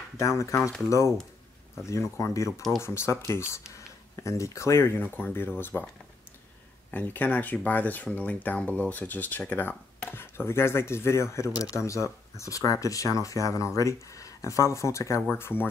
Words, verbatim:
down in the comments below of the Unicorn Beetle Pro from Subcase and the clear Unicorn Beetle as well. And you can actually buy this from the link down below, so just check it out. So if you guys like this video, hit it with a thumbs up and subscribe to the channel if you haven't already. And follow Phone Tech at Work for more